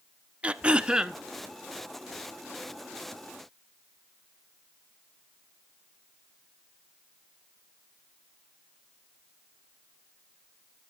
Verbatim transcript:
(no speech)